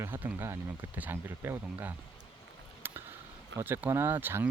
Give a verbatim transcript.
하든가 아니면 그때 장비를 빼오던가, 어쨌거나 장